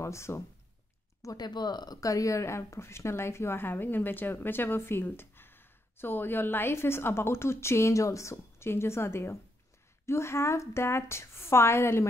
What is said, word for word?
also, whatever career and professional life you are having in whichever whichever field. So your life is about to change also. Changes are there. You have that fire element.